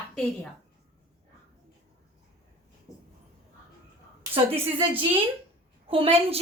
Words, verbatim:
bacteria. So this is a gene, human gene.